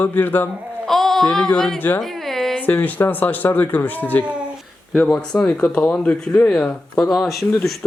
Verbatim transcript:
Birden Oo, beni görünce evet. Sevinçten saçlar dökülmüş diyecek. Bir de baksana ilk tavan dökülüyor ya. Bak aa şimdi düştü.